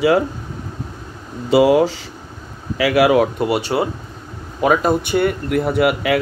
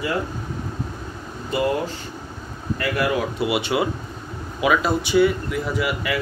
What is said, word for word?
হাজার দশ এগারো অর্থ বছর, পরেরটা হচ্ছে দুই হাজার